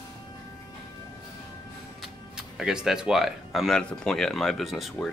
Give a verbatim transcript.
I guess that's why I'm not at the point yet in my business where